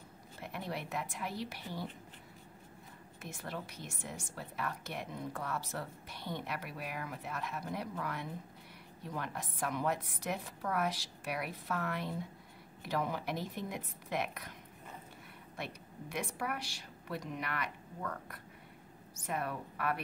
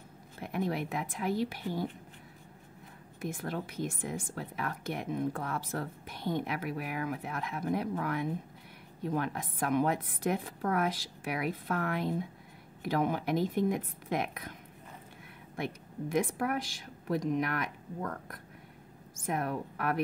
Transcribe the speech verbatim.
But anyway, that's how you paint these little pieces without getting globs of paint everywhere and without having it run. You want a somewhat stiff brush, very fine. You don't want anything that's thick. Like this brush would not work. So obviously